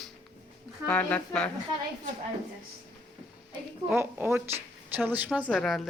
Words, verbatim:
We gaan, even, we gaan even wat uittesten. Oh, o çalışmaz herhalde.